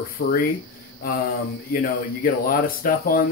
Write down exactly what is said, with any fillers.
for free. Um, you know, you get a lot of stuff on